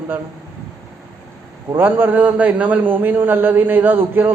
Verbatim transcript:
എന്താണ് ഖുർആൻ പറഞ്ഞത്? എന്താ? ഇന്നമൽ മുഅ്മിനൂന അല്ലദീന ഇദാ ദുക്കിറ